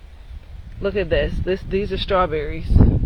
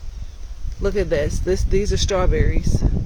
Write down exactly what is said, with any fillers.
Look at this. This these are strawberries.